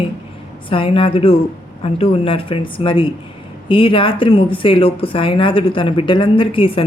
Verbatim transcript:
సాయినాథుడు అంటూ ఉన్నారు ఫ్రెండ్స్. మరి ఈ రాత్రి ముగిసేలోపు సాయినాథుడు తన బిడ్డలందరికీ